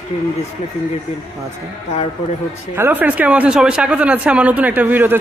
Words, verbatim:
Screen display fingerprint আছে। তারপরে হচ্ছে হ্যালো ফ্রেন্ডস, কেমন আছেন সবাই? স্বাগত জানাচ্ছি আমার নতুন একটা ভিডিওতে।